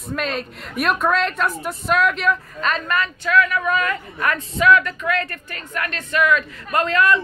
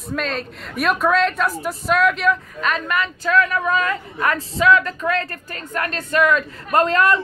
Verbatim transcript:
make. You create us to serve you, and man turn around and serve the creative things on this earth. But we all